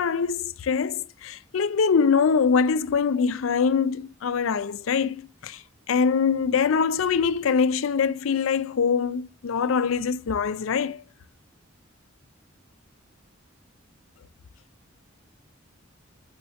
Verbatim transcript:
Eyes stressed, like they know what is going behind our eyes, right? And then also we need connection that feel like home, not only just noise, right?